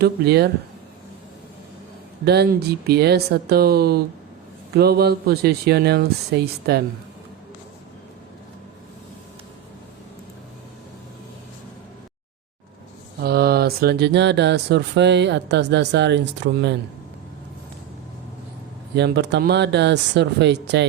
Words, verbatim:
Doppler dan G P S atau Global Positional System. Uh, selanjutnya ada survei atas dasar instrumen. Yang pertama ada survei check.